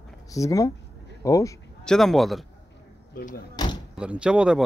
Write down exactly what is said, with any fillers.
Sizgimi? Xo'sh, nechadan bo'ladir? birdan. Necha bog'da